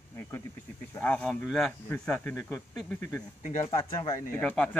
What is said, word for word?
Nego tipis-tipis, Pak. Alhamdulillah ya. Bisa dinego tipis-tipis. Tinggal pajang Pak ini. Tinggal ya? Pajang.